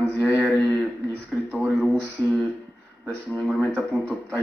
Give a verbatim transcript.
Gli scrittori russi, adesso mi vengono in mente appunto